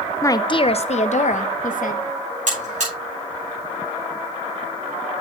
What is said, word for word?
"My dearest Theodora," he said.